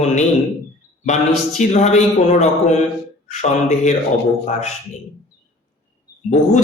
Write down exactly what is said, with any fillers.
নেই বা নিশ্চিতভাবেই কোনো রকম সন্দেহের অবকাশ নেই। বহু